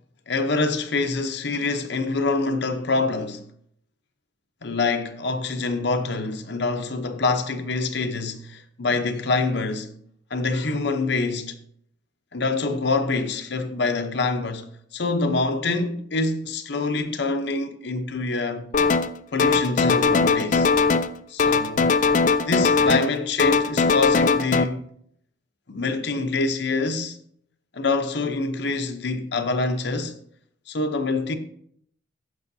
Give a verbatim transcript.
Everest faces serious environmental problems like oxygen bottles and also the plastic wastages by the climbers and the human waste and also garbage left by the climbers. So the mountain is slowly turning into a pollution zone nowadays. So this climate change is causing the melting glaciers and also increase the avalanches. So the melting